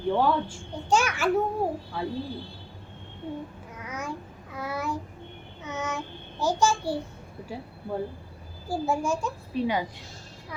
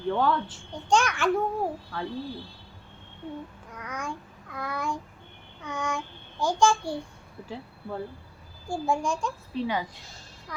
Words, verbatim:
পেঁয়াজ, এটা আলু, আলু, আর আর আর এটা কি? ওটা বলো কি বলে? এটা স্পিনাচ।